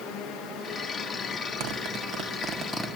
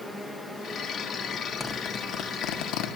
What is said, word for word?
(no speech)